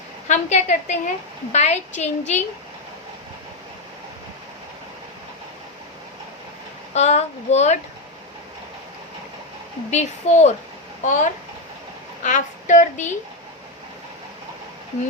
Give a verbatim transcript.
हम क्या करते हैं, by changing a word before और आफ्टर दी